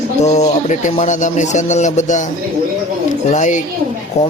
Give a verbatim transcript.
તો આપણે ટેમાણા ગામની ચેનલને બધા લાઈક કોમેન્ટ